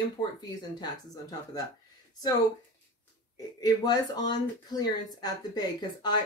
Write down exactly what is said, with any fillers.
import fees and taxes on top of that. So it was on clearance at the bay because I